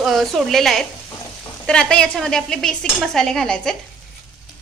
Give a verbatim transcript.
सोडलेला आहे. तर आता याच्यामध्ये आपले बेसिक मसाले घालायचे आहेत.